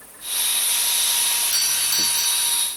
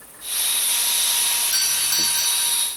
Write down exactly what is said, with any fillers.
(no speech)